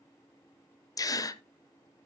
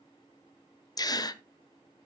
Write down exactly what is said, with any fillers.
(no speech)